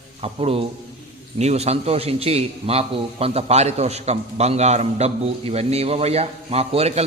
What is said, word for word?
అప్పుడు నీవు సంతోషించి మాకు కొంత పారితోషికం, బంగారం, డబ్బు ఇవన్నీ ఇవ్వవయ్యా, మా కోరికలు